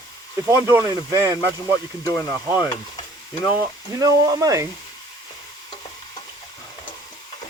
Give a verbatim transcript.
if I'm doing it in a van, imagine what you can do in a home. You know, you know what I mean?